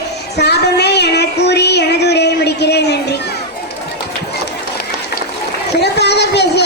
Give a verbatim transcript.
சாபமே என கூறி எனது உரையை முடிக்கிறேன். நன்றி. சிறப்பாக பேசிய